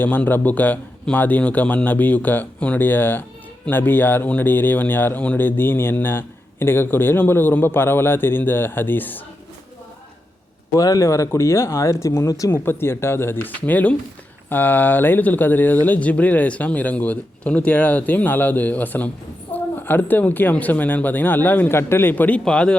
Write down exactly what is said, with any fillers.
மன் ரப்புக்க மாதீனுக்க மன் நபியுக்க, உன்னுடைய நபி யார், உன்னுடைய இறைவன் யார், உன்னுடைய தீன் என்ன என்று கேட்கக்கூடிய நம்மளுக்கு ரொம்ப பரவலாக தெரிந்த ஹதீஸ். புகாரில் வரக்கூடிய ஆயிரத்தி முந்நூற்றி முப்பத்தி எட்டாவது ஹதீஸ். மேலும் லைலத்துல் கத்ர் இரவில் ஜிப்ரீல் அலைஹிஸ்ஸலாம் இறங்குவது தொண்ணூற்றி ஏழாவதையும் நாலாவது வசனம். அடுத்த முக்கிய அம்சம் என்னென்னு பார்த்தீங்கன்னா, அல்லாஹ்வின் கட்டளைப்படி பாதுகா